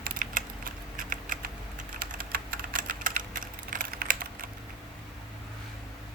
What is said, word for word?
(no speech)